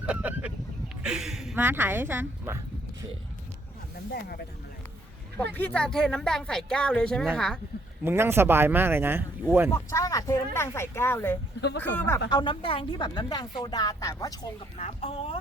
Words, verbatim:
มาถ่ายให้ฉันมาโอเคน้ำแดงเอาไปทำอะไรบอกพี่จะเทน้ำแดงใส่แก้วเลยใช่ไหมคะมึงนั่งสบายมากเลยนะอ้วนบอกใช่ค่ะเทน้ำแดงใส่แก้วเลยคือแบบเอาน้ำแดงที่แบบน้ำแดงโซดาแต่ว่าชงกับน้ำอ๋อ